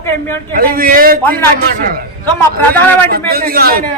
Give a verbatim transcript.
మా ప్రధానమైన